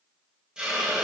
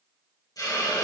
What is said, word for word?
(no speech)